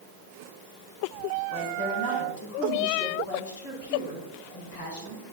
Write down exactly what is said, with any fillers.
Was there another who was just quite sure pure and passionate?